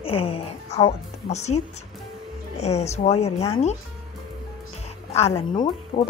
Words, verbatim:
آه عقد بسيط آه صغير يعني على النول.